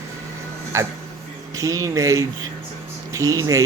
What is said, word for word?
a teenage, teenage